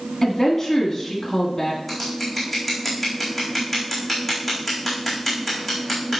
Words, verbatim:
Adventures, she called back.